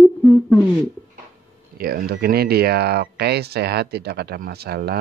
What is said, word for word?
Ya, untuk ini dia oke, sehat, tidak ada masalah.